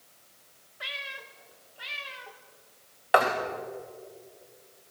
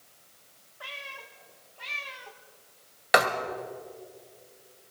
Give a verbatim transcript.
(no speech)